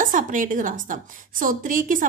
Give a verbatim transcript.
సపరేట్గా రాస్తాం. సో త్రీకి